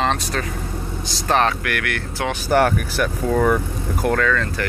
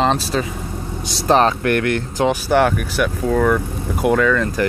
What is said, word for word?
Monster stock, baby. It's all stock except for the cold air intake.